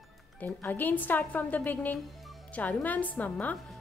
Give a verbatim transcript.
Then again start from the beginning. Charu ma'am's mama